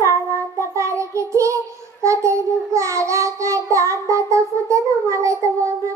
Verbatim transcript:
Sananda pare kecil, katanya juga agak kadang tante Futan malah itu